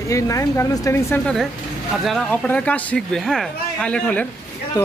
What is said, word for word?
এই Naim garments training সেন্টারে আর যারা অপারেটরের কাজ শিখবে, হ্যাঁ পাইলট হলের, তো